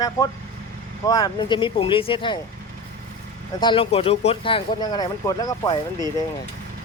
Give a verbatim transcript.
อนาคตเพราะว่ามันจะมีปุ่มรีเซ็ตให้ท่านลองกดดูกดข้างกดยังไงมันกดแล้วก็ปล่อยมันดีได้ไง